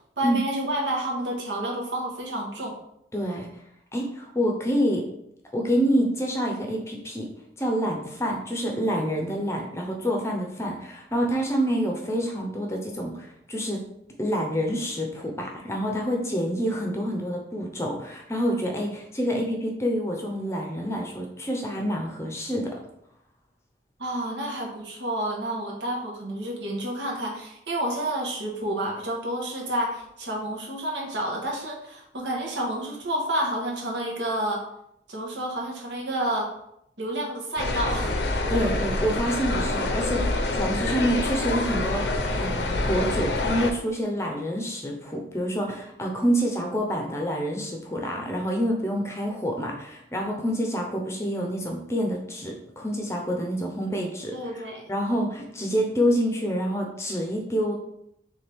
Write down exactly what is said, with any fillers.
外面嗯，那些外卖他们的调料都放的非常重。对，哎，我可以，我给你介绍一个 A P P，叫懒饭，就是懒人的懒，然后做饭的饭，然后它上面有非常多的这种就是懒人食谱吧，然后它会简易很多很多的步骤，然后我觉得哎，这个 A P P 对于我这种懒人来说，确实还蛮合适的。啊，那还不错。那我待会儿可能就是研究看看，因为我现在的食谱吧比较多是在小红书上面找的，但是我感觉小红书做饭好像成了一个，怎么说，好像成了一个流量的赛道。对，我我发现也是，而且小红书上面确实有很多呃博主，他们会出一些懒人食谱，比如说呃空气炸锅版的懒人食谱啦，然后因为不用开火嘛，然后空气炸锅不是也有那种电的纸，空气炸锅的那种烘焙纸，对对对。然后直接丢进去，然后纸一丢，